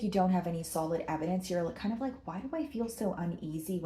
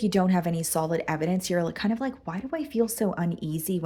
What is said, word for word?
you don't have any solid evidence, you're kind of like, why do I feel so uneasy